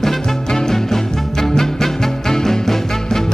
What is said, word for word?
(no speech)